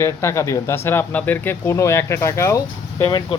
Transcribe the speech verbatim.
টাকা দিবেন, তাছাড়া আপনাদেরকে কোনো একটা টাকাও পেমেন্ট